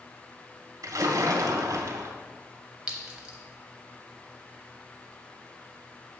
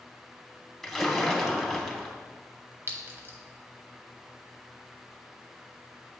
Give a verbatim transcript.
(no speech)